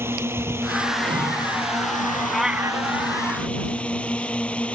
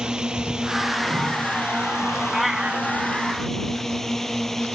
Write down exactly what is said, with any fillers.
(no speech)